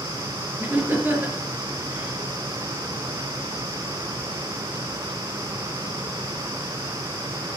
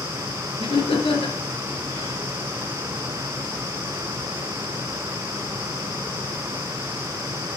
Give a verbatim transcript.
(no speech)